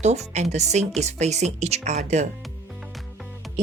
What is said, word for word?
stove and the sink is facing each other.